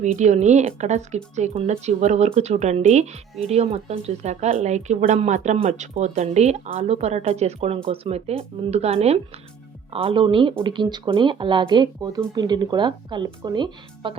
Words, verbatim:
వీడియోని ఎక్కడ స్కిప్ చేయకుండా చివరి వరకు చూడండి. వీడియో మొత్తం చూశాక లైక్ ఇవ్వడం మాత్రం మర్చిపోవద్దండి. ఆలు పరోటా చేసుకోవడం కోసం అయితే ముందుగానే ఆలుని ఉడికించుకొని అలాగే గోధుమ పిండిని కూడా కలుపుకొని పక్కన